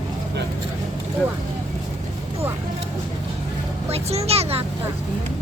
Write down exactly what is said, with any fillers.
우와. 우와. 우와, 신기하다, 아빠.